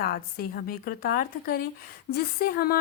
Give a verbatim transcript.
ताज से हमें कृतार्थ करे, जिससे हमारा